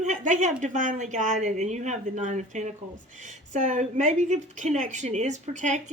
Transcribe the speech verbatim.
They have divinely guided, and you have the Nine of Pentacles. So maybe the connection is protected.